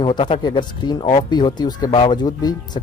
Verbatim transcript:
होता था कि अगर स्क्रीन ऑफ भी होती उसके बावजूद भी